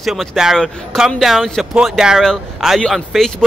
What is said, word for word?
So much, Daryl. Come down, support Daryl. Are you on Facebook?